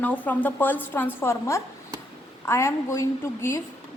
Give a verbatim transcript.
Now from the pulse transformer I am going to give